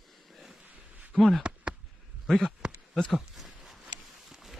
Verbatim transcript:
Come on now. Wake up. Let's go.